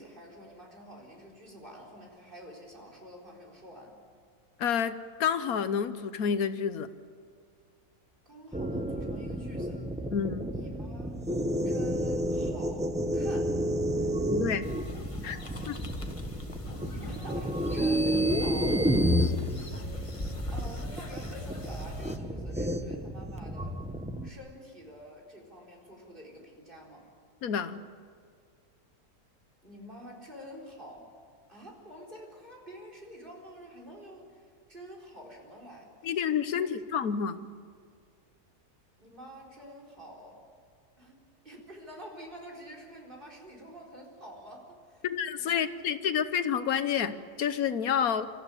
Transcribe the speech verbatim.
还是说你妈正好已经这个句子完了，后面她还有一些想要说的话没有说完？呃，刚好能组成一个句子。刚好能组成一个句子。嗯，你妈真好看。不对。真好。呃，她主要是想表达这个兔子是对她妈妈的身体的这方面做出的一个评价吗？是的。你妈真好啊！我们在夸别人身体状况上还能用真好什么来？一定是身体状况。你妈真好啊！也不是，难道不一般都直接说你妈妈身体状况很好吗？所以这这个非常关键，就是你要